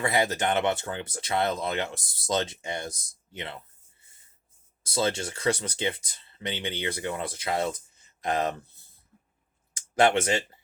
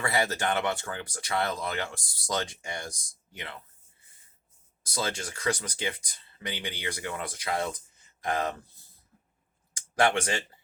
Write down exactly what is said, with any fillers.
never had the Dinobots growing up as a child. All I got was Sludge as, you know, Sludge as a Christmas gift many, many years ago when I was a child. Um, that was it.